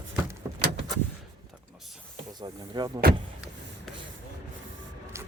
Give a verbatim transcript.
Так, у нас по задньому ряду.